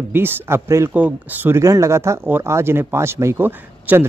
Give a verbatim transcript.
बीस अप्रैल को सूर्य ग्रहण लगा था और आज इन्हें पाँच मई को चंद्र